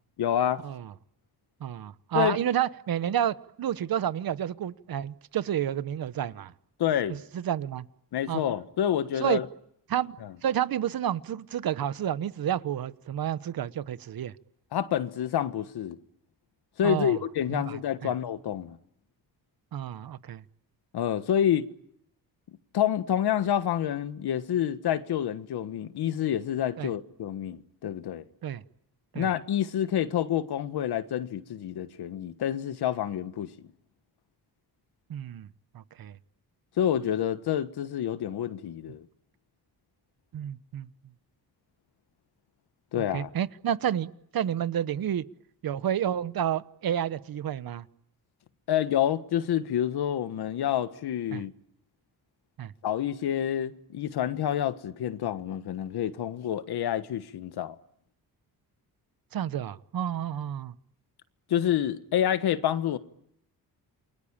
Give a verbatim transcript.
有啊。啊啊啊！因为他每年要录取多少名额，就是固，哎，就是有一个名额在嘛。对，是这样子吗？没错，所以我觉得，所以他，所以他并不是那种资资格考试啊，你只要符合什么样资格就可以执业。它本质上不是，所以这有点像是在钻漏洞了。啊 ，OK。呃，所以同同样，消防员也是在救人救命，医师也是在救人救命，对不对？对。那医师可以透过工会来争取自己的权益，但是消防员不行。嗯 ，OK。所以我觉得这这是有点问题的。嗯嗯。对啊。哎、okay. ，那在你在你们的领域有会用到 A I 的机会吗？呃，有，就是比如说我们要去找一些遗传跳跃子片段，我们可能可以通过 A I 去寻找。这样子啊，哦哦哦，就是 A I 可以帮助